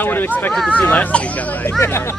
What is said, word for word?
I would have expected to see last week on my